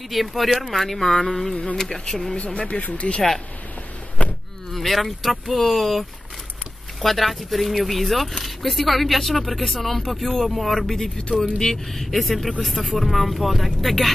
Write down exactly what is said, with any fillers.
di Emporio Armani, ma non, non mi piacciono, non mi sono mai piaciuti, cioè mm, erano troppo quadrati per il mio viso. Questi qua mi piacciono perché sono un po' più morbidi, più tondi, e sempre questa forma un po' da, da gatto.